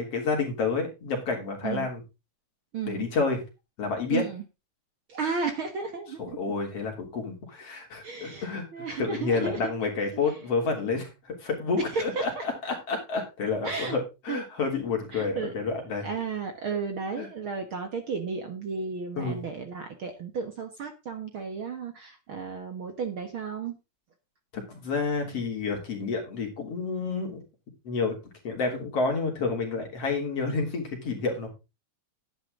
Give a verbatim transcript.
cái gia đình tớ ấy, nhập cảnh vào Thái Ừm. Lan để Ừm. đi chơi là bạn ấy biết. Ừm. À! Trời ôi, thế là cuối cùng tự nhiên là đăng mấy cái post vớ vẩn lên Facebook. Thế là nó cũng hơi hơi bị buồn cười ở Ừ, cái đoạn đấy. à, ừ, đấy, rồi có cái kỷ niệm gì mà Ừm. để lại cái ấn tượng sâu sắc trong cái, a, ờ, mối tình đấy không? Thực ra thì, ờ, kỷ niệm thì cũng nhiều, kỷ niệm đẹp thì cũng có nhưng mà thường mình lại hay nhớ đến những cái kỷ niệm nó